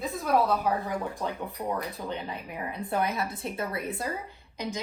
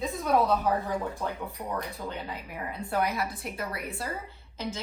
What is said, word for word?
This is what all the hardware looked like before. It's really a nightmare. And so I had to take the razor and dig